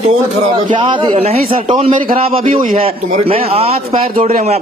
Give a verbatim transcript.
Tone खराब है क्या? नहीं सर, टोन मेरी खराब अभी हुई है। मैं हाथ पैर जोड़ रहे हूँ।